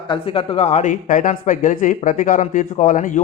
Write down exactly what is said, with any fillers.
కలిసికట్టుగా ఆడి టైటాన్స్ పై గెలిచి ప్రతీకారం తీర్చుకోవాలని